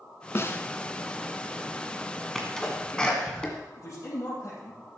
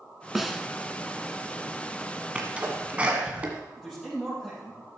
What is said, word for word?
If there's any more cutting,